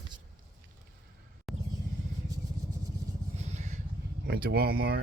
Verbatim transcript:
Went to Walmart.